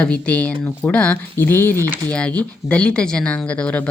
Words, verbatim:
ಕವಿತೆಯನ್ನು ಕೂಡ ಇದೇ ರೀತಿಯಾಗಿ ದಲಿತ ಜನಾಂಗದವರ